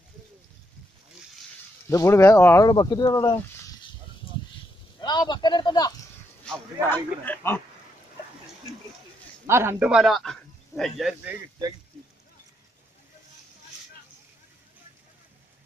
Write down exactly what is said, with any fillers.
ഇത് കൂടി ആളുടെ ബക്കറ്റ് അവിടെ ആ രണ്ട് മല